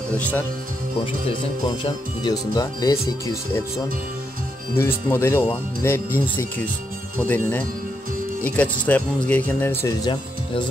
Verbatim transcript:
Arkadaşlar konuşan televizyon konuşan videosunda L sekiz yüz Epson bir üst modeli olan L bin sekiz yüz modeline ilk açışta yapmamız gerekenleri söyleyeceğim.